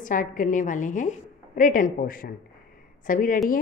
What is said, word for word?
Start करने वाले हैं रिटन पोर्शन। सभी रेडी हैं?